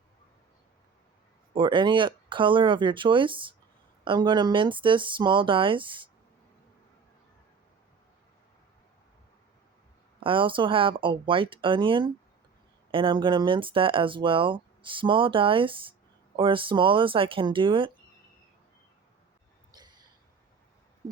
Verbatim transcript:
or any color of your choice. I'm going to mince this small dice. I also have a white onion, and I'm going to mince that as well. Small dice, or as small as I can do it.